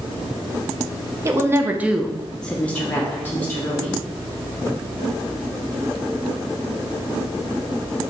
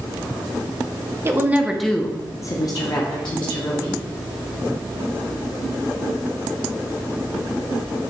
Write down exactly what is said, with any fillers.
"It will never do," said Mister Rattler to Mister Roby.